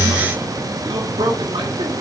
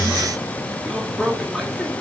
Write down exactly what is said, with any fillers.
You have broken my finger.